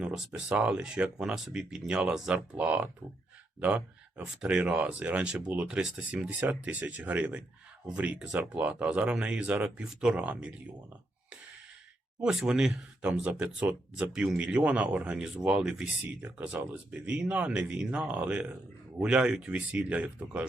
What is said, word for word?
розписали, що як вона собі підняла зарплату, да, в три рази. Раніше було триста сімдесят тисяч гривень в рік зарплата, а зараз в неї зараз півтора мільйона. Ось вони там за п'ятсот, за півмільйона організували весілля. Казалось би, війна, не війна, але гуляють весілля, як то кажуть.